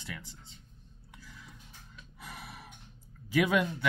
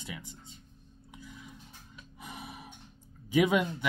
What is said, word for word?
circumstances. Given